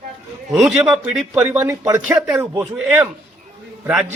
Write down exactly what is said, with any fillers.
હું જેમાં પીડિત પરિવારની પડખે અત્યારે ઉભો છું એમ રાજ્ય